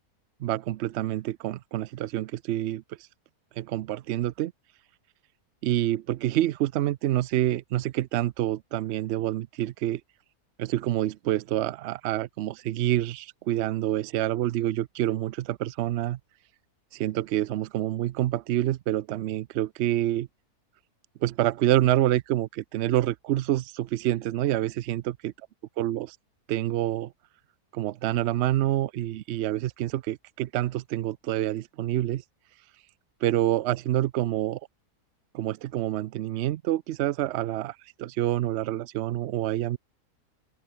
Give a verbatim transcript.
va completamente con con la situación que estoy, pues, eh, compartiéndote. Y porque sí, justamente no sé no sé qué tanto también debo admitir que estoy como dispuesto a a a como seguir cuidando ese árbol. Digo, yo quiero mucho a esta persona, siento que somos como muy compatibles, pero también creo que, pues, para cuidar un árbol hay como que tener los recursos suficientes, ¿no? Y a veces siento que tampoco los tengo como tan a la mano, y y a veces pienso que qué tantos tengo todavía disponibles, pero haciéndolo como como este como mantenimiento quizás a a la situación o la relación o o a ella